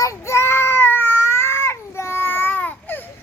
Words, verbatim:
Ada.